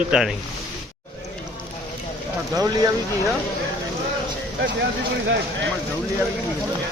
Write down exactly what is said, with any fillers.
જોતા નહીં ધવલી આવી ગઈ હા ધવલી આવી ગઈ